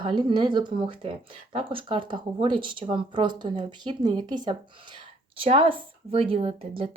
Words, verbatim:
взагалі не допомогти. Також карта говорить, що вам просто необхідний якийсь час виділити для